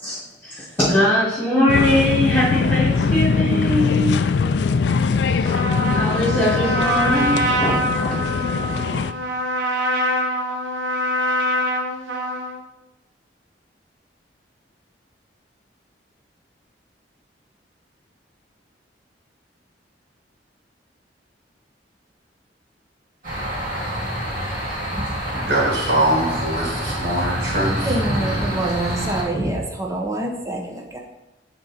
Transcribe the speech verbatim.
God's morning. Happy Thanksgiving. How is everyone? Got a song for us this morning, Trace? Good morning. I'm sorry. Yes. Hold on one second. I got